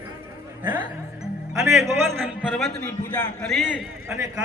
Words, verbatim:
હે અને ગોવર્ધન પર્વતની પૂજા કરી અને